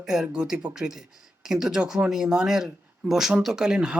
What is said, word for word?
এর গতি প্রকৃতি। কিন্তু যখন ইমানের বসন্তকালীন